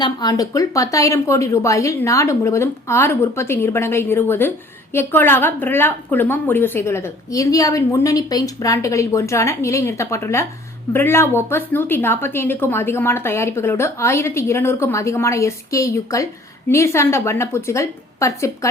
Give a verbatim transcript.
ஆம் ஆண்டுக்குள் பத்தாயிரம் கோடி ரூபாயில் நாடு முழுவதும் ஆறு உற்பத்தி நிறுவனங்களை நிறுவுவது எக்கோலாக பிர்லா குழுமம் முடிவு செய்துள்ளது. இந்தியாவின் முன்னணி பெயிண்ட் பிராண்டுகளில் ஒன்றான நிலைநிறுத்தப்பட்டுள்ள பிர்லா ஓபஸ் நூற்றி நாற்பத்தி ஐந்துக்கும் அதிகமான தயாரிப்புகளோடு ஆயிரத்தி இருநூறுக்கும் அதிகமான எஸ்கேயுக்கள், நீர் சார்ந்த வண்ணப்பூச்சிகள், பர்சிப்கள்,